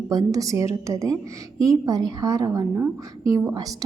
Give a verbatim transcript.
ಬಂದು ಸೇರುತ್ತದೆ. ಈ ಪರಿಹಾರವನ್ನು ನೀವು ಅಷ್ಟ